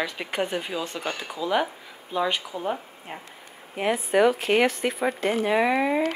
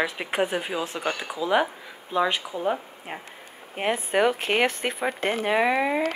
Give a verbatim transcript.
because of you also got the cola, large cola. Yeah, yeah. So K F C for dinner.